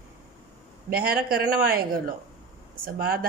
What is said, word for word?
බැහැර කරනවා ඒගොල්ලෝ. සබාධ